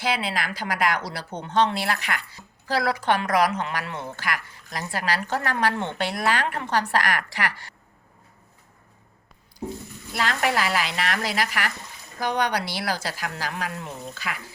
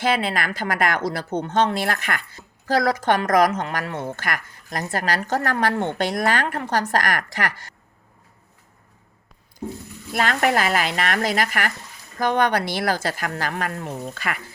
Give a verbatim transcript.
แช่ในน้ำธรรมดาอุณหภูมิห้องนี้ละค่ะเพื่อลดความร้อนของมันหมูค่ะหลังจากนั้นก็นำมันหมูไปล้างทำความสะอาดค่ะล้างไปหลายๆน้ำเลยนะคะเพราะว่าวันนี้เราจะทำน้ำมันหมูค่ะ